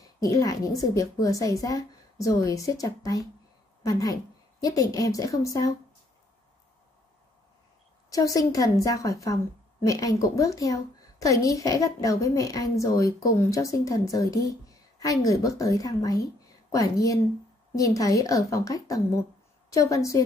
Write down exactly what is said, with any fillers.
nghĩ lại những sự việc vừa xảy ra, rồi siết chặt tay. Văn Hạnh, nhất định em sẽ không sao. Châu Sinh Thần ra khỏi phòng, mẹ anh cũng bước theo. Thời Nghi khẽ gật đầu với mẹ anh rồi cùng Châu Sinh Thần rời đi. Hai người bước tới thang máy. Quả nhiên, nhìn thấy ở phòng khách tầng một, Châu Văn Xuyên